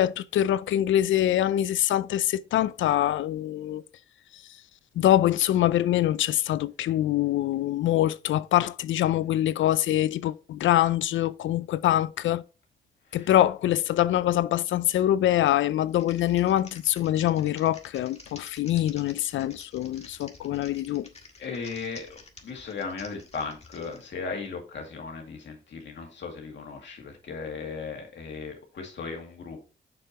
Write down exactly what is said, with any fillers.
tutto il rock inglese anni sessanta e settanta, mh, dopo insomma per me non c'è stato più molto, a parte diciamo quelle cose tipo grunge o comunque punk, che però quella è stata una cosa abbastanza europea, e, ma dopo gli anni novanta insomma diciamo che il rock è un po' finito, nel senso, non so come la vedi tu. E visto che ami il punk, se hai l'occasione di sentirli, non so se li conosci, perché è- questo è un gruppo.